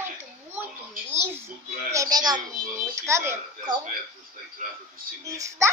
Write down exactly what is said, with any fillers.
muito, muito liso, e aí pega muito cabelo. Como isso dá.